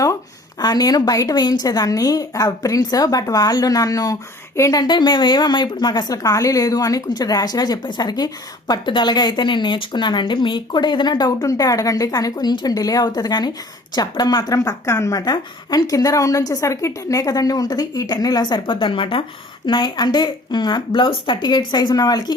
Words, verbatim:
నేను బయట వేయించేదాన్ని prints. But వాళ్ళు నన్ను ఏంటంటే మేము ఏమమ్మా ఇప్పుడు మాకు అసలు ఖాళీ లేదు అని కొంచెం ర్యాష్గా చెప్పేసరికి పట్టుదలగా అయితే నేను నేర్చుకున్నానండి. మీకు కూడా ఏదైనా డౌట్ ఉంటే అడగండి, కానీ కొంచెం డిలే అవుతుంది కానీ చెప్పడం మాత్రం పక్కా అనమాట. అండ్ కింద రౌండ్ వచ్చేసరికి టెన్నే కదండి ఉంటుంది, ఈ టెన్ ఇలా సరిపోద్ది అనమాట. నై అంటే బ్లౌజ్ థర్టీ ఎయిట్ సైజ్ ఉన్న వాళ్ళకి